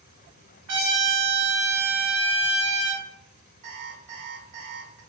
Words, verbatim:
(no speech)